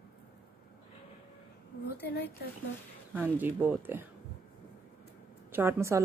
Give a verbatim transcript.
बहुत है ना इतना इतना। हाँ जी बहुत है। चाट मसाला